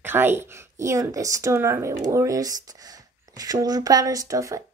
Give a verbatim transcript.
Kai, you and the Stone Army Warriors, the shoulder pad and stuff.